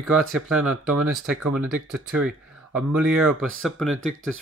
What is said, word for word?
Gratia plena Dominus tecum benedicta tui, a mulierio sub benedictus